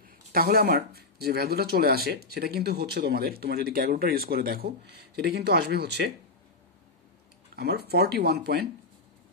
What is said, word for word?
তাহলে আমার যে ভ্যালুটা চলে আসে সেটা কিন্তু হচ্ছে তোমাদের, তোমরা যদি ক্যালকুলেটর ইউজ করে দেখো, সেটা কিন্তু আসবে হচ্ছে আমার ফর্টি ওয়ান পয়েন্ট